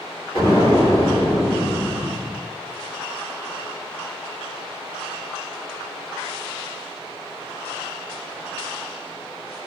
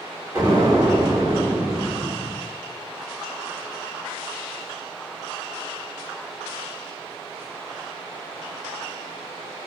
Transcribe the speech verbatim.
(no speech)